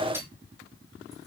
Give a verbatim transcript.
(no speech)